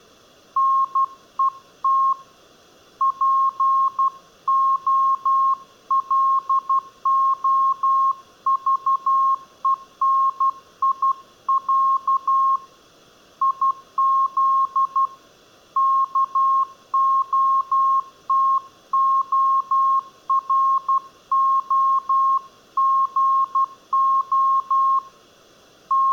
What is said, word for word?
(no speech)